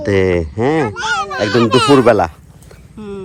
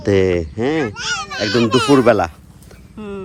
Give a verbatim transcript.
হ্যাঁ একদম দুপুর বেলা